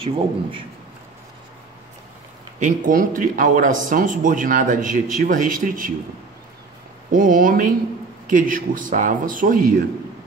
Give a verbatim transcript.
alguns. Encontre a oração subordinada adjetiva restritiva. O homem que discursava sorria.